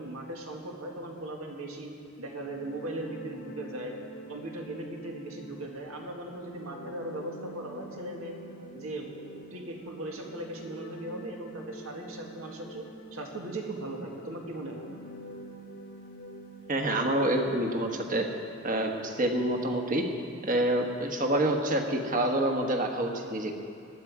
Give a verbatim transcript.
মাঠের সম্পর্ক হয় তখন পোলাপাইন বেশি দেখা যায় যে মোবাইলের ভিতরে ঢুকে যায়, কম্পিউটার গেমের ভিতরে বেশি ঢুকে যায়। আমরা মনে করি যদি মাঠের আরও ব্যবস্থা করা হয়, ছেলেদের যে ক্রিকেট ফুটবল এসব খেলায় বেশি মনোযোগী হবে এবং তাদের শারীরিক স্বাস্থ্য মানসিক স্বাস্থ্য দুটোই খুব ভালো থাকবে। তোমার কি মনে হয়? হ্যাঁ হ্যাঁ আমারও একদমই তোমার সাথে সেম মতামতই। আহ, সবারই হচ্ছে আর কি খেলাধুলার মধ্যে রাখা উচিত নিজেকে।